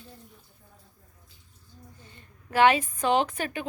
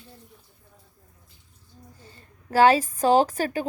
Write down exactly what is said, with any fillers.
guys socks ഇട്ട്